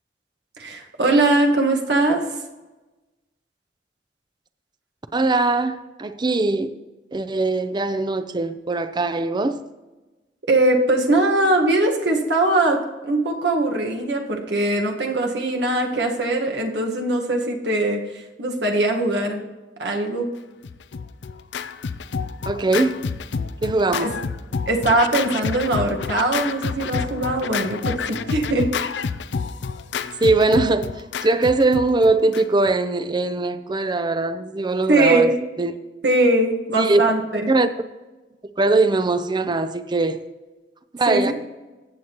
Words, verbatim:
Hola, ¿cómo estás? Hola, aquí eh, ya de noche por acá, ¿y vos? Eh, pues nada, vieras que estaba un poco aburridilla porque no tengo así nada que hacer, entonces no sé si te gustaría jugar algo. Ok, ¿qué jugamos? Es- Estaba pensando en ahorcado, no sé si lo has jugado, bueno, yo creo que sí. Sí, bueno, creo que ese es un juego típico en, en la escuela, ¿verdad? No sé si vos lo jugabas. Sí, De- sí, Sí, bastante. me recuerdo y me emociona, así que Sí, vaya. sí.